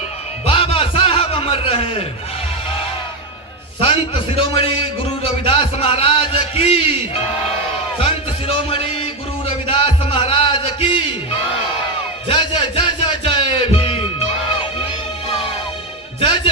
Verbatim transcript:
बाबा साहब अमर रहे। संत शिरोमणि गुरु रविदास महाराज की, संत शिरोमणि गुरु रविदास महाराज की जय जय जय जय जय भीम, जय जय।